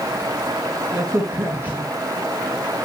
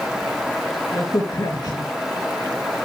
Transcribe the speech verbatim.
That's a